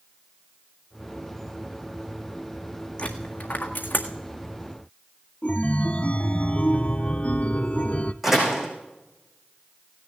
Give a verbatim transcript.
(no speech)